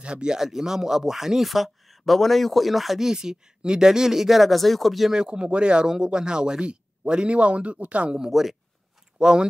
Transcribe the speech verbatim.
madhhab ya al-Imam Abu Hanifa babona yuko ino hadithi ni dalili igaragaza yuko byemeye ko umugore yarongorwa nta wali wali ni wa wundi utanga umugore wa wundi